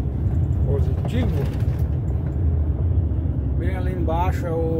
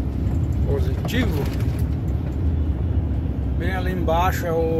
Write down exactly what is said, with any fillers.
positivo. Bem ali embaixo é o